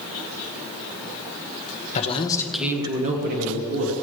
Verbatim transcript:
At last he came to an opening in the wood.